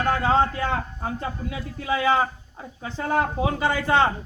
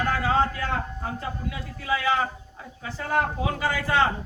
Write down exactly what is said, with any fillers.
गावात या, आमच्या पुण्यतिथीला या. अरे कशाला फोन करायचा,